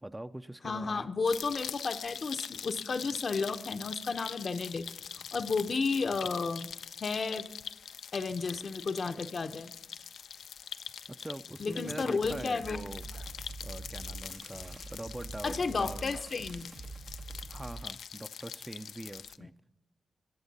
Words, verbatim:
बताओ कुछ उसके हाँ बारे हाँ, में। वो तो मेरे को पता है। तो उस, उसका जो सरलॉक है ना, उसका नाम है बेनेडिक्ट, और वो भी आ, है एवेंजर्स में, मेरे को जहाँ तक याद है। अच्छा, उसमें लेकिन मेरा उसका रोल देखा क्या है है वो। वो। अ, क्या नाम है उनका, रॉबर्ट डाउ अच्छा, डॉक्टर स्ट्रेंज। हाँ हाँ, डॉक्टर स्ट्रेंज भी है उसमें।